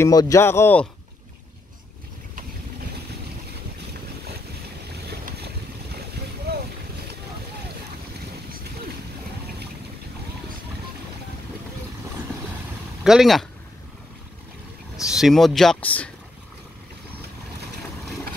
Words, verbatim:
Modjako. Galing ah. Si Modjax.